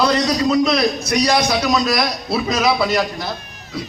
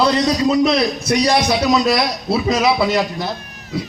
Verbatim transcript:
அவர் இதற்கு முன்பு செய்யார் சட்டமன்ற உறுப்பினராக பணியாற்றினார்.